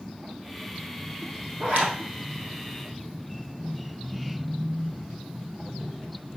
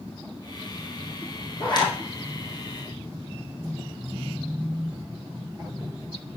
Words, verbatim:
(no speech)